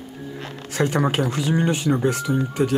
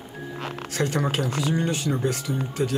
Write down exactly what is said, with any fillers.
埼玉県ふじみ野市のベストインテリア